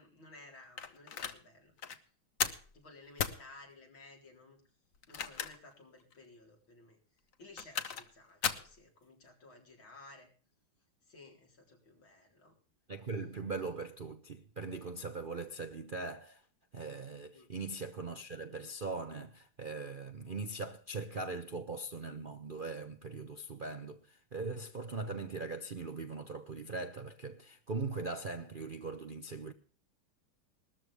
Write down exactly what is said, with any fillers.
non era, non è stato bello. Tipo le elementari, le medie, non, non è stato un bel periodo per me. Il liceo senz'altro, sì, ho cominciato a girare, sì, è stato più bello. E quello è il più bello per tutti, prendi consapevolezza di te, eh, inizi a conoscere persone, eh, inizi a cercare il tuo posto nel mondo, è un periodo stupendo. Eh, sfortunatamente i ragazzini lo vivono troppo di fretta perché comunque da sempre io ricordo di inseguire